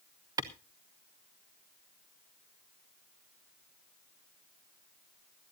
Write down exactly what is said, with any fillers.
(no speech)